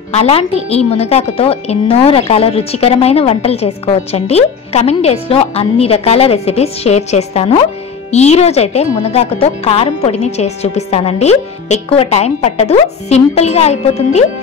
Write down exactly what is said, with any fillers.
అలాంటి ఈ మునగాకుతో ఎన్నో రకాల రుచికరమైన వంటలు చేసుకోవచ్చండి. కమింగ్ డేస్ లో అన్ని రకాల రెసిపీస్ షేర్ చేస్తాను. ఈ రోజైతే మునగాకుతో కారం పొడిని చేసి చూపిస్తానండి. ఎక్కువ టైం పట్టదు, సింపుల్ గా అయిపోతుంది.